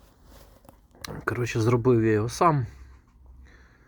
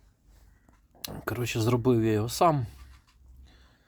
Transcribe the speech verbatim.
Коротше, зробив я його сам.